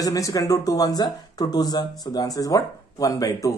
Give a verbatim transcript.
So means you can do two ones, two twos. So the answer is what? one by two.